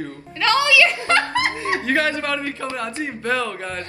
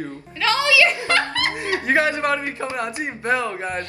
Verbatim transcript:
You. No, you're. You guys are about to be coming out. Team Bill, guys.